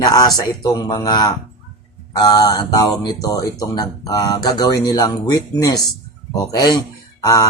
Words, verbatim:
naasa itong mga uh, ang tawag nito, itong nag, uh, gagawin nilang witness. Okay? Uh,